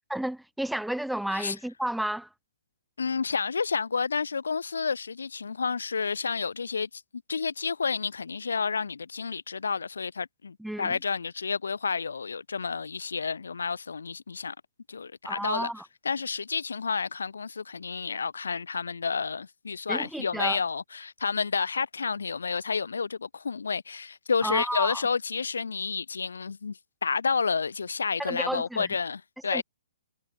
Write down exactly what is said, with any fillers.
有想过这种吗？有计划吗？嗯，想是想过，但是公司的实际情况是，像有这些机这些机会，你肯定是要让你的经理知道的，所以他嗯，大概嗯，知道你的职业规划有有这么一些有 milestone，你你想就是达到的。哦，但是实际情况来看，公司肯定也要看他们的预整算有没体的有，他们的 headcount 有没有，他有没有这个空位。就是哦，有的时候，即使你已经达到了就下一个 那个标 level，或准，者但是对